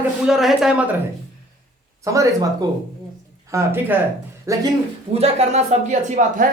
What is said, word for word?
पूजा रहे चाहे मत रहे, समझ रहे इस बात को? हाँ ठीक है, लेकिन पूजा करना सबकी अच्छी बात है।